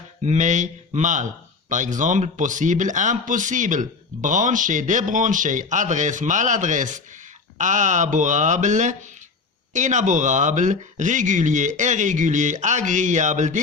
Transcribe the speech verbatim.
mais, mal. Par exemple, possible, impossible. Branché, débranché. Adresse, maladresse. Abordable, inaborable. Régulier, irrégulier. Agréable,